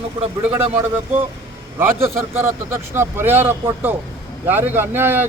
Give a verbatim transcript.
ಕೂಡ ಬಿಡುಗಡೆ ಮಾಡಬೇಕು. ರಾಜ್ಯ ಸರ್ಕಾರ ತತ್ಕ್ಷಣ ಪರಿಹಾರ ಕೊಟ್ಟು ಯಾರಿಗೆ ಅನ್ಯಾಯ